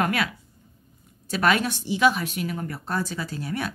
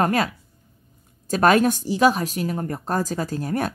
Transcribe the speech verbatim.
그러면 이제 마이너스 이가 갈 수 있는 건 몇 가지가 되냐면